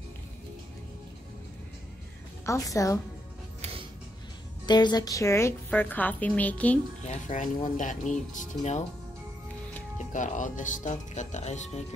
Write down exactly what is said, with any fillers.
Also, there's a Keurig for coffee making. Yeah, for anyone that needs to know. They've got all this stuff. They've got the ice maker.